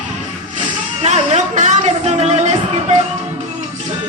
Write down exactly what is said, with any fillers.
Nah, yok na, may magandang lalas dito.